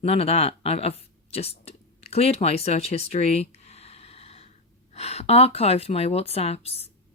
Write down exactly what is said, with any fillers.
none of that. I've, I've just cleared my search history, archived my WhatsApps,